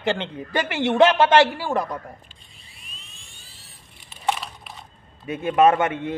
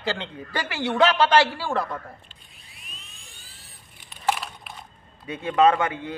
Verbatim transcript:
करने के लिए। देखते हैं ये उड़ा पाता है कि नहीं उड़ा पाता है। देखिए बार बार ये